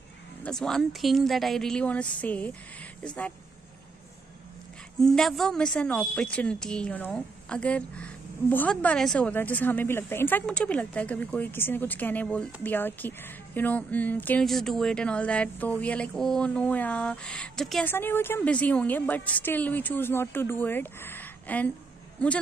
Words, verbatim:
there's one thing that I really want to say is that never miss an opportunity, you know. अगर बहुत बार ऐसा होता है जैसे हमें भी लगता है, इनफैक्ट मुझे भी लगता है, कभी कोई किसी ने कुछ कहने बोल दिया कि you know can you just do it and all that, तो we are like oh no यार, जबकि ऐसा नहीं होगा कि हम बिजी होंगे, but still we choose not to do it. And मुझे